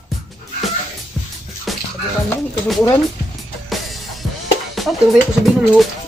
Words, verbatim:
Kesukuran. Ang tuloy ko sa binulo.